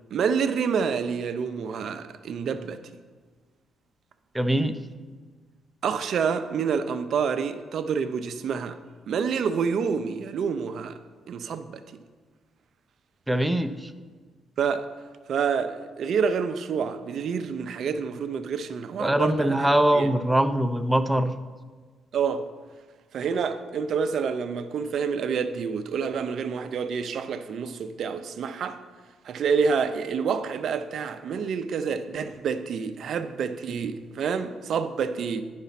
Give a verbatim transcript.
من للرمال يلومها إن دبت؟ جميل. أخشى من الأمطار تضرب جسمها، من للغيوم يلومها إن صبت؟ جميل. ف فغيرة غير مشروعة، بتغير من حاجات المفروض ما تغيرش منها. غيران من الهواء ومن الرمل ومن المطر. اه فهنا انت مثلا لما تكون فاهم الابيات دي وتقولها بقى من غير ما واحد يقعد يشرح لك في النص وبتاع وتسمعها، هتلاقي ليها الوقع بقى بتاع من للكذا دبتي هبتي فاهم صبتي